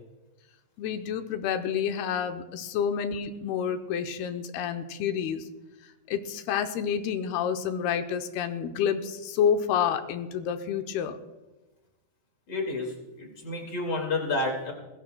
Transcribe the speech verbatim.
We do probably have so many more questions and theories. It's fascinating how some writers can glimpse so far into the future. It is. It's make you wonder that